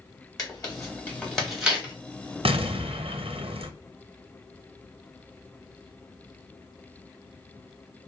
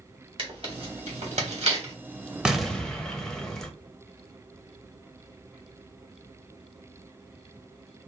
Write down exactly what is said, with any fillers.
(no speech)